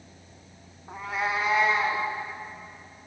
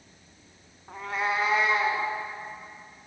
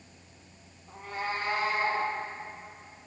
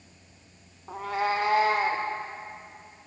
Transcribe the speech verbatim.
Ah.